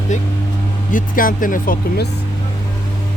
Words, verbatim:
Yetgan tini sotimiz